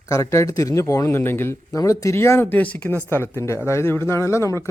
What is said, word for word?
കറക്റ്റായിട്ട് തിരിഞ്ഞു പോകണമെന്നുണ്ടെങ്കിൽ നമ്മൾ തിരിയാൻ ഉദ്ദേശിക്കുന്ന സ്ഥലത്തിൻ്റെ, അതായത് ഇവിടെ നിന്നാണല്ലോ നമ്മൾക്ക്